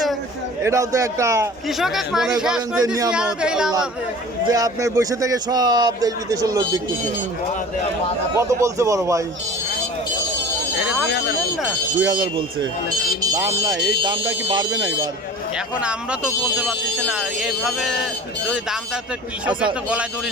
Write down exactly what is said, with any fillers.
এটাও তো একটা মনে করেন যে নিয়ামত যে আপনার বসে থেকে সব দেশ বিদেশের লোক দেখতেছে। কত বলছে বড় ভাই? দুই হাজার বলছে দাম না। এই দামটা কি বাড়বে না এবার? এখন আমরা তো বলতে পারতেছি না, এইভাবে যদি দাম থাকতো কৃষকের তো গলায় দড়ি